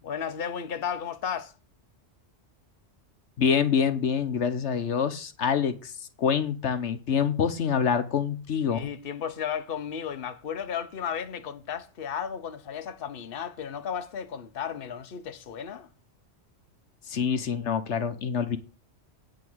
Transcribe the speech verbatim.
Buenas, Lewin, ¿qué tal? ¿Cómo estás? Bien, bien, bien, gracias a Dios. Alex, cuéntame, tiempo sin hablar contigo. Sí, tiempo sin hablar conmigo y me acuerdo que la última vez me contaste algo cuando salías a caminar, pero no acabaste de contármelo, no sé si te suena. Sí, sí, no, claro, inolvidable.